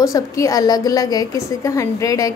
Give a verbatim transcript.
वो सबकी अलग अलग है, किसी का हंड्रेड है,